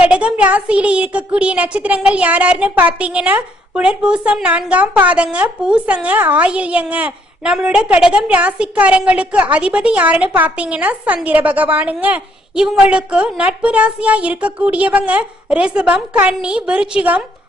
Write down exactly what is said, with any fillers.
கடகம் ராசியில இருக்கக்கூடிய நட்சத்திரங்கள் யாராருன்னு பாத்தீங்கன்னா புனர்பூசம் நான்காம் பாதங்க, பூசங்க, ஆயில்யங்க. நம்மளோட கடகம் ராசிக்காரங்களுக்கு அதிபதி யாருன்னு பாத்தீங்கன்னா சந்திர பகவானுங்க. இவங்களுக்கு நட்பு ராசியா இருக்கக்கூடியவங்க ரிஷபம், கன்னி, விருச்சிகம்,